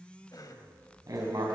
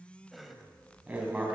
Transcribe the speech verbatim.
And Mark